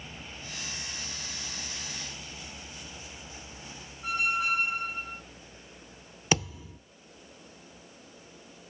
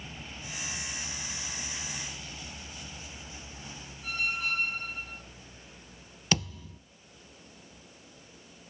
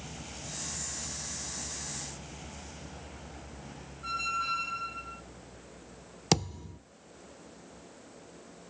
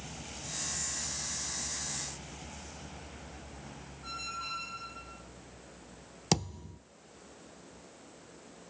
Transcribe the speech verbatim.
(no speech)